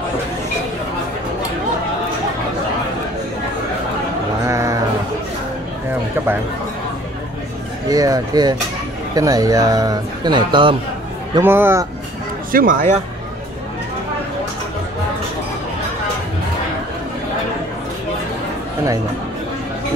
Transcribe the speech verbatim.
Wow, thấy không các bạn? Yeah, cái cái này cái này tôm đúng không? Xíu mại á. Cái này nè.